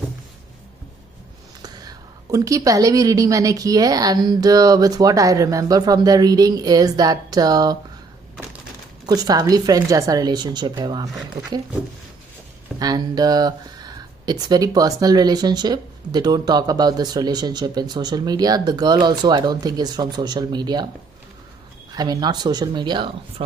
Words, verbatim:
उनकी पहले भी रीडिंग मैंने की है and with what I remember from the reading is that कुछ फैमिली फ्रेंड जैसा रिलेशनशिप है वहां पे, okay, and it's very personal relationship. They don't talk about this relationship in social media. The girl also I don't think is from social media. I mean not social media, from